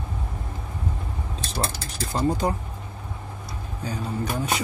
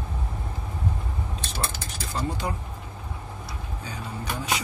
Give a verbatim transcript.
Just like the fan motor, and I'm gonna show